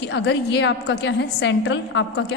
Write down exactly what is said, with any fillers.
कि अगर ये आपका क्या है, सेंट्रल आपका क्या